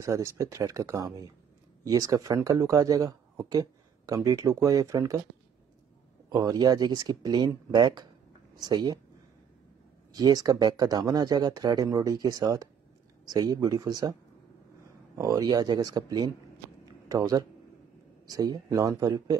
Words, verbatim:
साथ इस पे थ्रेड का काम है। ये इसका फ्रंट का लुक आ जाएगा। ओके, कंप्लीट लुक हुआ ये फ्रंट का। और ये आ जाएगी इसकी प्लेन बैक। सही है, ये इसका बैक का दामन आ जाएगा थ्रेड एम्ब्रॉयडरी के साथ। सही है, ब्यूटीफुल सा। और ये आ जाएगा इसका प्लेन ट्राउज़र। सही है, लॉन फैब्रिक पे।